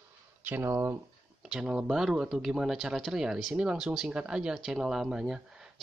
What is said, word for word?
channel channel baru atau gimana cara-caranya? Di sini langsung singkat aja channel lamanya.